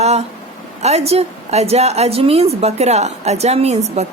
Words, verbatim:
Aj, aja, aj means bakra. Aja means bakra.